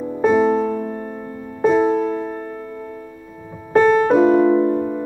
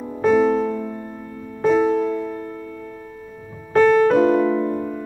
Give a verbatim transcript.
(no speech)